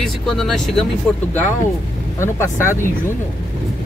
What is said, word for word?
Desde quando nós chegamos em Portugal, ano passado, em junho,